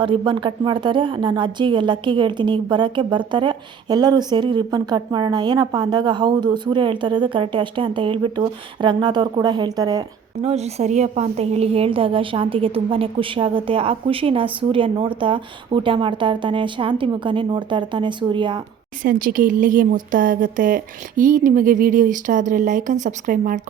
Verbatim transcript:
Ribbon cut ಮಾಡ್ತಾರೆ. ನಾನು ಅಜ್ಜಿಗೆ ಲಕ್ಕಿಗೆ ಹೇಳ್ತೀನಿ ಈಗ ಬರೋಕ್ಕೆ ಬರ್ತಾರೆ, ಎಲ್ಲರೂ ಸೇರಿ ರಿಬ್ಬನ್ ಕಟ್ ಮಾಡೋಣ ಏನಪ್ಪ ಅಂದಾಗ ಹೌದು ಸೂರ್ಯ ಹೇಳ್ತಾ ಇರೋದು ಕರೆಕ್ಟೇ ಅಷ್ಟೇ ಅಂತ ಹೇಳ್ಬಿಟ್ಟು ರಂಗನಾಥ್ ಅವ್ರು ಕೂಡ ಹೇಳ್ತಾರೆ. ಮನೋಜ್ ಸರಿಯಪ್ಪ ಅಂತ ಹೇಳಿ ಹೇಳಿದಾಗ ಶಾಂತಿಗೆ ತುಂಬಾ ಖುಷಿ ಆಗುತ್ತೆ. ಆ ಖುಷಿನ ಸೂರ್ಯ ನೋಡ್ತಾ ಊಟ ಮಾಡ್ತಾ ಇರ್ತಾನೆ. ಶಾಂತಿ ಮುಖನೇ ನೋಡ್ತಾ ಇರ್ತಾನೆ ಸೂರ್ಯ. ಈ ಸಂಚಿಕೆ ಇಲ್ಲಿಗೆ ಮುಕ್ತಾಯ ಆಗುತ್ತೆ. ಈ ನಿಮಗೆ ವಿಡಿಯೋ ಇಷ್ಟ ಆದರೆ ಲೈಕ್ ಆ್ಯಂಡ್ ಸಬ್ಸ್ಕ್ರೈಬ್ ಮಾಡ್ಕೊಳ್ಳಿ.